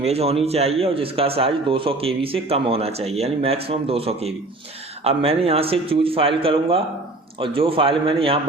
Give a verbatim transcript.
Image होनी चाहिए और जिसका साइज दो सौ के बी से कम होना चाहिए, यानी मैक्सिमम दो सौ के बी। अब मैंने यहाँ से चूज फाइल करूँगा और जो फाइल मैंने यहाँ